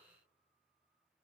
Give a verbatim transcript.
(no speech)